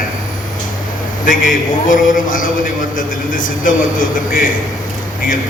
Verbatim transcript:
இன்றைக்கு ஒவ்வொருவரும் அலோபதி மருத்துவத்திலிருந்து சித்த மருத்துவத்திற்கு நீங்கள்